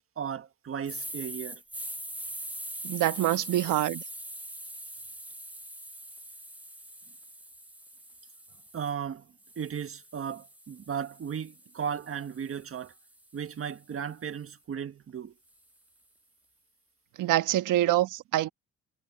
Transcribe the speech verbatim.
or twice a year. That must be hard. Um, it is, uh, but we call and video chat, which my grandparents couldn't do. That's a trade off, I